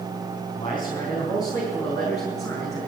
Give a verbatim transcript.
Why is it right at a whole slate full of letters and signs?